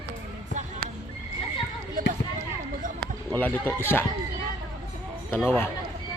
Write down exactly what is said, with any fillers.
Wala dito isa. Dalawa.